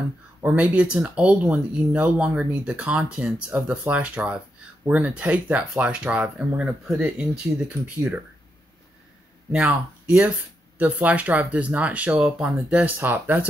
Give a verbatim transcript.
or maybe it's an old one that you no longer need the contents of the flash drive. We're going to take that flash drive and we're going to put it into the computer. Now, if the flash drive does not show up on the desktop, that's